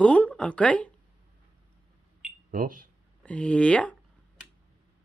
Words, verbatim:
Groen, oké. Okay. Roze. Ja.